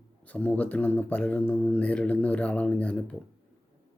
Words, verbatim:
സമൂഹത്തിൽ നിന്ന് പലരിൽ നിന്നും നേരിടുന്ന ഒരാളാണ് ഞാനിപ്പോൾ.